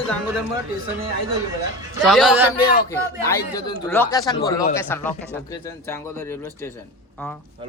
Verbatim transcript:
ગાંગોદરમાં સ્ટેશને આવી જજો બધા. લોકેશન બોલ location location location Changodar railway station. હા